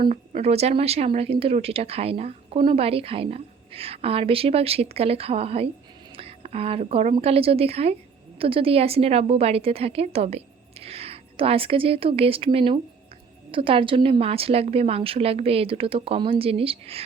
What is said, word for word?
রোজার মাসে আমরা কিন্তু রুটিটা খাই না, কোনো বাড়ি খাই না, আর বেশিরভাগ শীতকালে খাওয়া হয়। আর গরমকালে যদি খায় তো যদি ইয়াসিনের আব্বু বাড়িতে থাকে তবে। তো আজকে যেহেতু গেস্ট মেনু, তো তার জন্য মাছ লাগবে, মাংস লাগবে, এই দুটো তো কমন জিনিস।